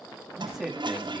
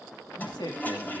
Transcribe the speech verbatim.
That's it.